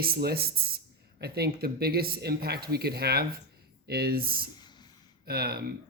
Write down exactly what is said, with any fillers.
lists. I think the biggest impact we could have is um,